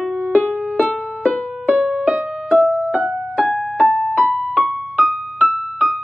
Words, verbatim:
(no speech)